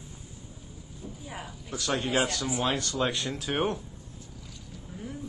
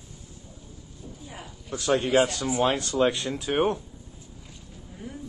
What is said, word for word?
Yeah. Looks like you got some wine selection too.